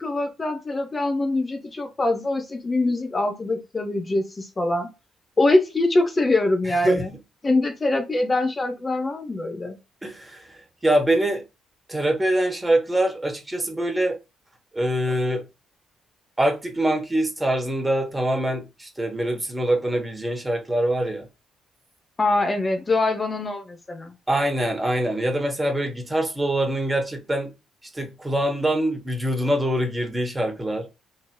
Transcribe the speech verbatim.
Kulaktan terapi almanın ücreti çok fazla. Oysaki bir müzik altı dakika ve ücretsiz falan. O etkiyi çok seviyorum yani. Seni de terapi eden şarkılar var mı böyle? Ya beni terapi eden şarkılar açıkçası böyle eee Arctic Monkeys tarzında tamamen işte melodisine odaklanabileceğin şarkılar var ya. Aa evet. Do I Wanna Know mesela. Aynen aynen. Ya da mesela böyle gitar sololarının gerçekten işte kulağından vücuduna doğru girdiği şarkılar.